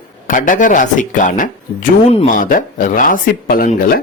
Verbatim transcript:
கடக ராசிக்கான ஜூன் மாத ராசி பலன்களை